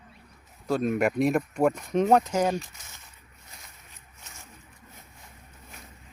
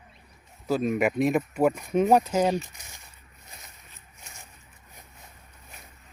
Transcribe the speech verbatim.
ต้นแบบนี้แล้วปวดหัวแทน